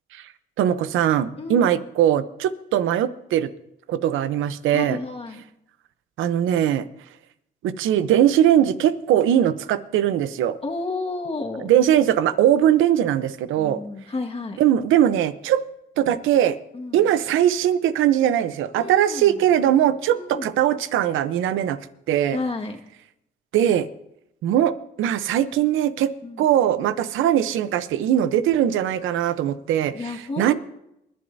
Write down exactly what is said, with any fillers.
ともこさん、今うん。一個、ちょっと迷ってることがありましはいて、はい。あのね、うち電子レンジ結構いいの使ってるんですよ。おー。電子レンジとか、まあ、オーブンレンジなんですけど、うん。はいはい。でも、でもね、ちょっとだけ、うん。今最新って感じじゃないんですよ。う新しいん。けれども、ちょっとうん。型落ち感が否めなくって、はい。で、もう、まあ最近ね、結うん。構またさらに進化していいの出てるんじゃないかなと思って、いや、ほなん、